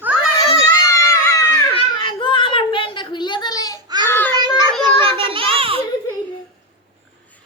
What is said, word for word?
গো আমার প্যান্টটা খুলে দিলে